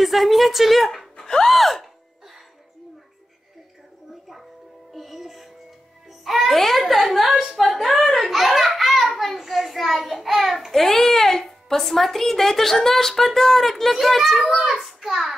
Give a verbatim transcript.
Заметили? Это наш подарок, да? Это эльф, сказали, эльф. Эльф, посмотри, да это же наш подарок для Кати.